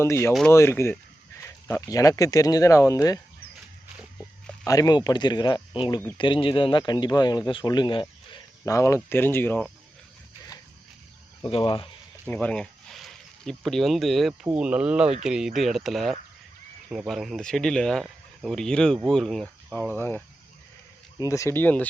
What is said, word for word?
வந்து எவ்வளோ இருக்குது. எனக்கு தெரிஞ்சதை நான் வந்து அறிமுகப்படுத்தியிருக்கிறேன். உங்களுக்கு தெரிஞ்சதாக இருந்தால் கண்டிப்பாக எங்களுக்கு சொல்லுங்கள், நாங்களும் தெரிஞ்சுக்கிறோம். ஓகேவா? இங்கே பாருங்கள், இப்படி வந்து பூ நல்லா வைக்கிற இது இடத்துல இங்கே பாருங்கள், இந்த செடியில் ஒரு இருபது பூ இருக்குங்க, அவ்வளோதாங்க. இந்த செடியும் இந்த